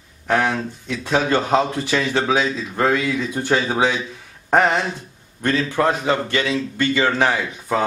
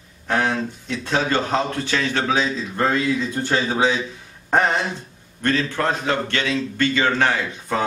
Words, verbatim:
and it tells you how to change the blade. It's very easy to change the blade, and within process of getting bigger knives from